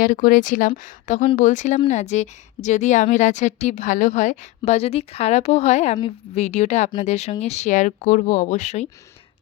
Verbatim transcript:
Share করেছিলাম তখন বলছিলাম না যে যদি আমের আচারটি ভালো হয় বা যদি খারাপও হয় আমি ভিডিওটা আপনাদের সঙ্গে শেয়ার করব অবশ্যই।